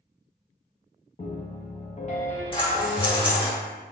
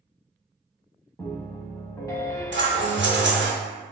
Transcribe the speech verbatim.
(no speech)